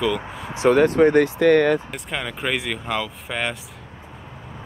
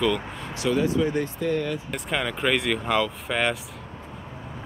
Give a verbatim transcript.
Cool. So that's where they stay at. It's kind of crazy how fast